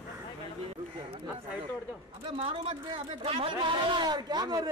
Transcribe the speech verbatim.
Side तोड़ दो। अबे मारो मत बे, अबे मत मारो यार, क्या कर रहे